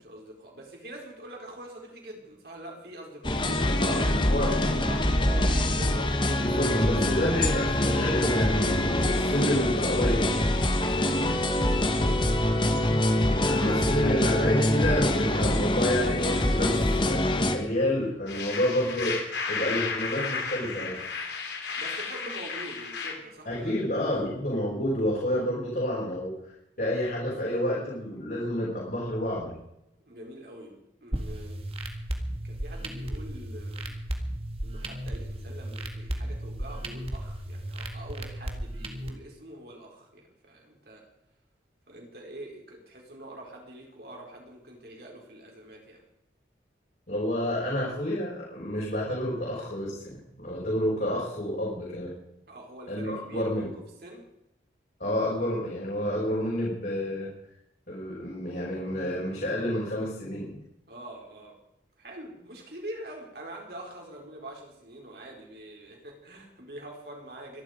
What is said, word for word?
مش اصدقاء، بس في ناس بتقول لك اخويا صديقي جدا، صح؟ لا، في اصدقاء. اكيد اه برضه موجود، واخويا برضه طبعا لو في اي حاجه في اي وقت لازم نبقى في ظهر بعض. جميل قوي. كان في حد بيقول انه حتى الانسان لما حاجه توجعه بيقول اخ، يعني اول حد بيقول اسمه هو الاخ، يعني فانت فانت ايه تحس انه اقرب حد ليك واقرب حد ممكن تلجأ له في الازمات يعني. هو انا اخويا مش بعتبره كاخ بس، يعني بعتبره كاخ واب كمان، اه، هو لانه الفرق اكبر كبير مني. بينكم في السن. اه اكبر، يعني هو اكبر مني ب يعني م- مش اقل من خمس سنين. اه اه، حلو، مش كبير قوي. انا عندي اخ اصغر مني ب عشر سنين وعادي بي... بيهفن معايا جدا.